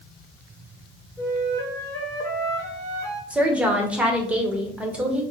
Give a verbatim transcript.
Sir John chatted gaily until he